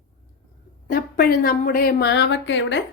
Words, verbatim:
അപ്പോഴും നമ്മുടെ മാവൊക്കെ ഇവിടെ